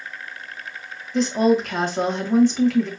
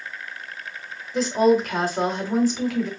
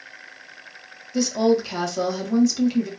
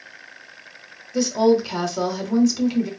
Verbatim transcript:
This old castle had once been converted